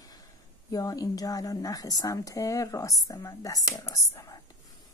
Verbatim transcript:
یا اینجا الان نخ سمت راست من، دست راست من.